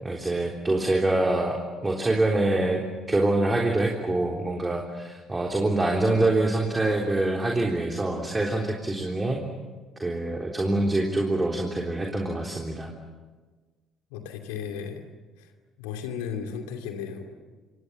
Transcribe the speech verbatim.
이제 또 제가 뭐 최근에 결혼을 하기도 했고 뭔가 어 조금 더 안정적인 선택을 하기 위해서 세 선택지 중에 그 전문직 쪽으로 선택을 했던 것 같습니다. 어 되게 멋있는 선택이네요.